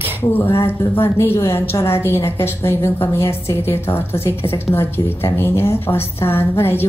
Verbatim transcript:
Hú, hát van négy olyan családi énekeskönyvünk, amihez cé dé tartozik, ezek nagy gyűjtemények. Aztán van egy